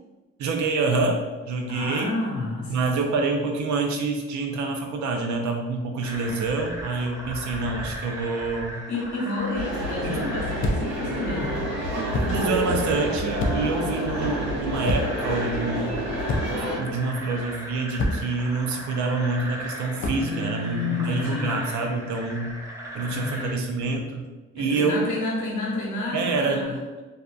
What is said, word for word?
Joguei, aham, joguei, Ah, mas eu parei um pouquinho antes de entrar na faculdade, né? Eu tava com um pouco de lesão, aí eu pensei, não, acho que eu vou. E, e vôlei lesiona bastante também? Lesiona bastante, e eu vim num- numa época um, de uma filosofia de que não se cuidava muito da questão física, era um treino no lugar, Ah, sabe? Então, eu não tinha fortalecimento, é e treinar, eu, treinar, treinar, treinar é, e era, parar.